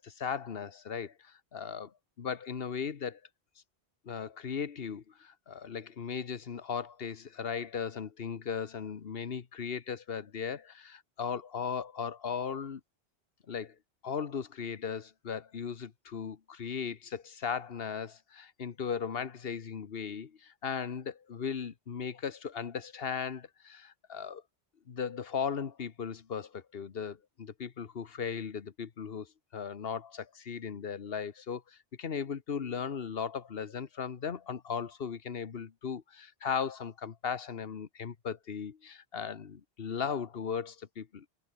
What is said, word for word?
it's a sadness, right? uh, but in a way that uh, creative, uh, like images in artists, writers and thinkers and many creators were there. All all are all like all those creators were used to create such sadness into a romanticizing way, and will make us to understand uh, the the fallen people's perspective, the the people who failed, the people who uh, not succeed in their life. So we can able to learn a lot of lesson from them, and also we can able to have some compassion and empathy and love towards the people.